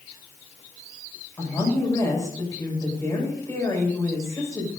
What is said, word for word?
Among the rest appeared the very fairy who had assisted